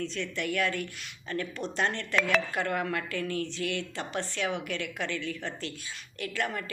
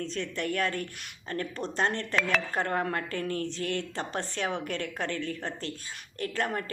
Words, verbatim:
જે તૈયારી અને પોતાને તૈયાર કરવા માટેની જે તપસ્યા વગેરે કરેલી હતી એટલા માટે